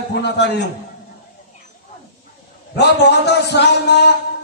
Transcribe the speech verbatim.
पूर्णता दियौं र बहत्तर सालमा